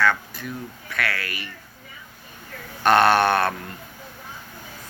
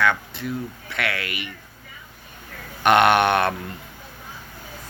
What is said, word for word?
have to pay um,